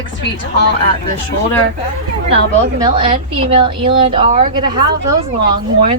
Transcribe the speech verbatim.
six feet tall at the shoulder. Now both male and female eland are going to have those long horns.